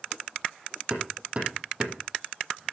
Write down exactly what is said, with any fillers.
(no speech)